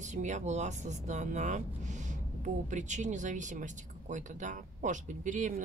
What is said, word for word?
Семья была создана по причине зависимости какой-то, да, может быть, беременность.